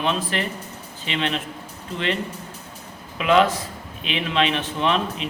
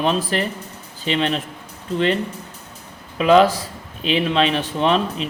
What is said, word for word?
one से छः minus two N plus N minus one